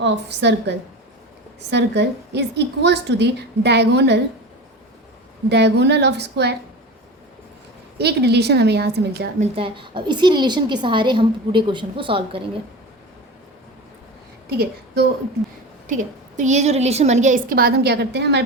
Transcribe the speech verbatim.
of circle. Circle is equals to the diagonal diagonal of square. एक relation हमें यहाँ से मिलता मिलता है. अब इसी रिलेशन के सहारे हम पूरे क्वेश्चन को सॉल्व करेंगे. ठीक है, तो ठीक है तो ये जो रिलेशन बन गया, इसके बाद हम क्या करते हैं, हमारे